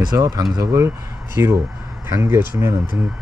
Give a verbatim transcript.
그래서 방석을 뒤로 당겨주면 등